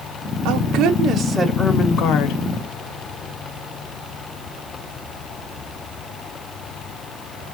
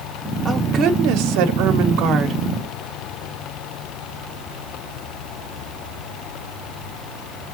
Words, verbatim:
"Oh, goodness," said Ermengarde.